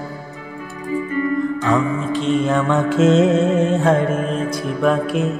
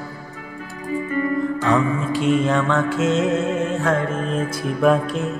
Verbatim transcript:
আমি কি আমাকে হারিয়েছি বাকে।